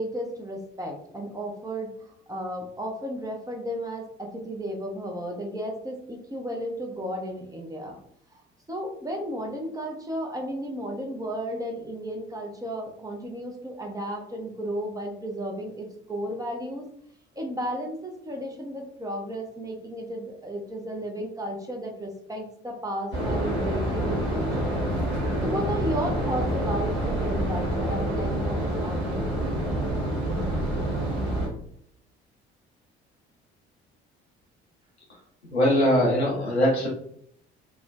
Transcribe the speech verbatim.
greatest respect and offered uh, often referred them as Atiti Deva Bhava. The guest is equivalent to God in India. So when modern culture, I mean the modern world and Indian culture continues to adapt and grow while preserving its core values, it balances tradition with progress, making it a, it is a living culture that respects the past while embracing the future. So what are your thoughts about Indian culture? I would like to know from you. Well, uh, you know, that's a